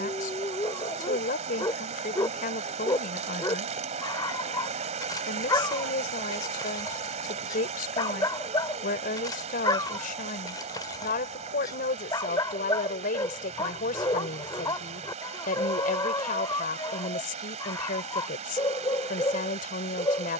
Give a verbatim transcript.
That's absolutely lovely and comfy from California, I heard. And Miss Celia's eyes turned to the deep sky, where early stars were shining. Not if the court knows itself do I let a lady stake my horse for me, said he, that knew every cow path and the mesquite and pear thickets, from San Antonio to Napa.